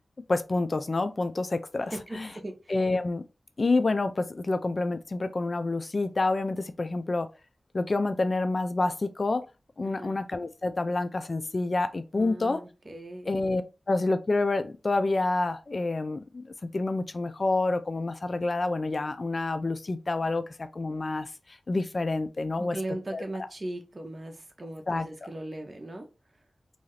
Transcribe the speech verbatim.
pues puntos, ¿no? Puntos extras. Sí. Em, y bueno, pues lo complemento siempre con una blusita. Obviamente, si por ejemplo lo quiero mantener más básico, una, Ajá. una camiseta blanca sencilla y punto. Mm, okey. Eh, pero si lo quiero ver todavía em, sentirme mucho mejor o como más arreglada, bueno, ya una blusita o algo que sea como más diferente, ¿no? Como O que le dé un toque más especial. chic o más, como tú dices, que Exacto. lo eleve, ¿no?